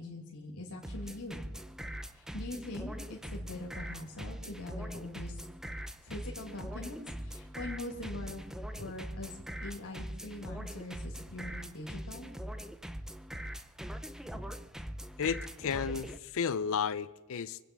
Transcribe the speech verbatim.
agency is actually you. Do you think Morning. It's a bit of a hassle to gather these physical documents when most of our work as A I freelancers is purely digital? Warning. Emergency alert. It can feel like a